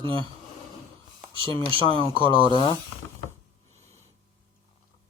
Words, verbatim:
się mieszają kolory.